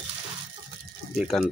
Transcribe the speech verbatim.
ikan